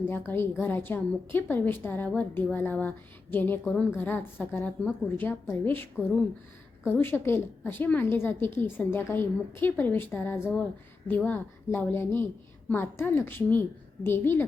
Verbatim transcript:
संध्याकाळी घराच्या मुख्य प्रवेशद्वारावर दिवा लावा, जेणेकरून घरात सकारात्मक ऊर्जा प्रवेश करून करू शकेल. असे मानले जाते की संध्याकाळी मुख्य प्रवेशद्वाराजवळ दिवा लावल्याने माता लक्ष्मी, देवी